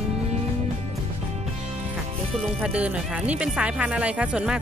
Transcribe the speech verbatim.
ค่ะเดี๋ยวคุณลุงพาเดินหน่อยค่ะนี่เป็นสายพันธุ์อะไรคะส่วนมาก